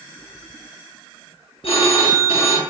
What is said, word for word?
(no speech)